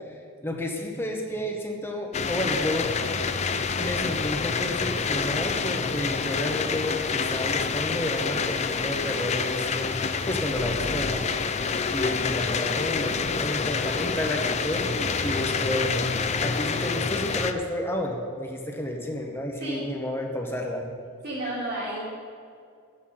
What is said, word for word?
Lo que sí pues, es que siento, o bueno, yo me sentí un poco decepcionado porque yo realmente lo que estaba buscando era mantener los errores, pues cuando la busqué. Y la verdad que la chica me encanta la canción y después, aquí sí te gusta su otra historia. Ah, bueno, me dijiste que en el cine, ¿no? Y sí, ni Sí, modo de pausarla. sí, no, no hay.